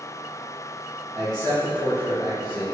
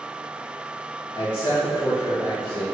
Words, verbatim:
I accept the torture accusations.